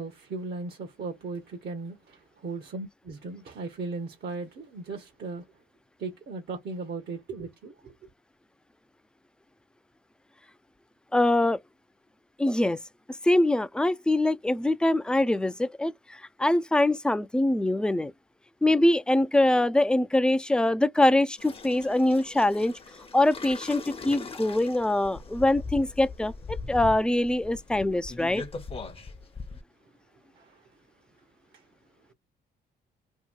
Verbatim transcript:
A few lines of uh, poetry can hold so much wisdom. I feel inspired just uh, take, uh, talking about it with you. Uh, yes, same here. I feel like every time I revisit it, I'll find something new in it. Maybe encour- the encourage uh, the courage to face a new challenge or a patience to keep going uh, when things get tough. It uh, really is timeless, Did you right? get the flush?